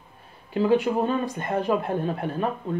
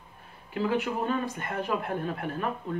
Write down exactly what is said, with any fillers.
كما كتشوفوا هنا نفس الحاجه بحال هنا بحال هنا